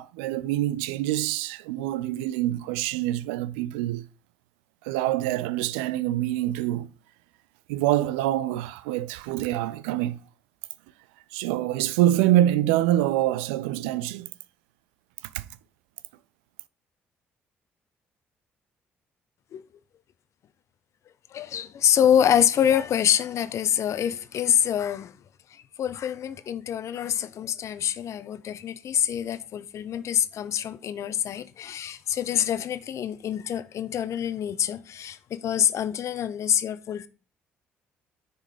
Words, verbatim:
where the meaning changes. A more revealing question is whether people allow their understanding of meaning to evolve along with who they are becoming. So, is fulfillment internal or circumstantial? So, as for your question, that is, uh, if is uh, fulfillment internal or circumstantial, I would definitely say that fulfillment is comes from inner side. So, it is definitely in, inter, internal in nature, because until and unless you are full